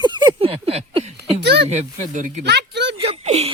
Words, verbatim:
దొరికి